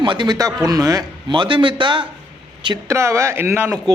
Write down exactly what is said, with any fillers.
மதுமிதா பொண்ணு. மதுமிதா சித்ராவை என்னன்னு